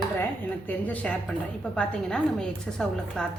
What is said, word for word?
சொல்கிறேன், எனக்கு தெரிஞ்ச ஷேர் பண்ணுறேன். இப்போ பார்த்தீங்கன்னா நம்ம எக்ஸஸாக உள்ள கிளாத்